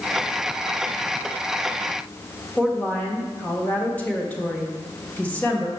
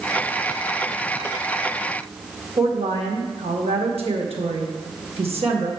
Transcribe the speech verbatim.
Fort Lyon, Colorado Territory, December